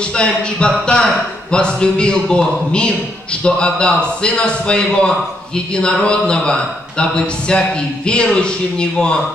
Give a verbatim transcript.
Читаем: «Ибо так возлюбил Бог мир, что отдал Сына Своего Единородного, дабы всякий верующий в Него